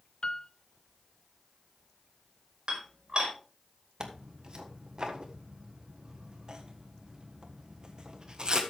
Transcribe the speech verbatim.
(no speech)